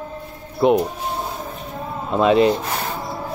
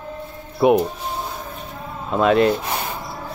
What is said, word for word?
को हमारे